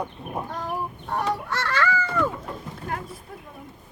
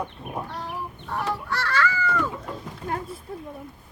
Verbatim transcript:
O, o, o, o! Mam gdzieś pod wodą.